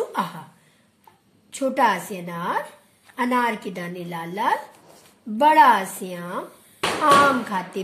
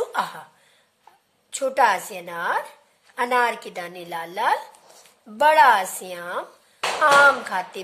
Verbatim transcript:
आहा, छोटा से अनार, अनार के दाने लाल लाल, बड़ा से आम, आम खाते